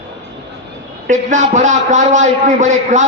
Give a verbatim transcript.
इतना बड़ा कारवा, इतनी बड़े